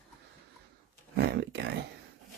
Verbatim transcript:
There we go.